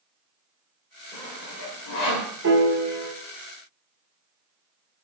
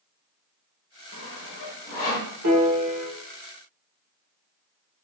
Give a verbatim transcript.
(no speech)